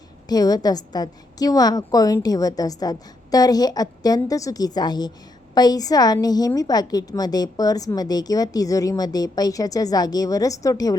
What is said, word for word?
ठेवत असतात किंवा कॉईन ठेवत असतात, तर हे अत्यंत चुकीचं आहे. पैसा नेहमी पाकिटमध्ये, पर्समध्ये किंवा तिजोरीमध्ये पैशाच्या जागेवरच तो ठेवला